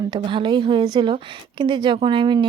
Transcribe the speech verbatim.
তো ভালোই হয়েছিল, কিন্তু যখন আমি